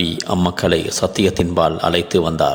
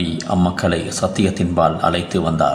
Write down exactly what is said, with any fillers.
அம்மக்களை சத்தியத்தின்பால் அழைத்து வந்தார்.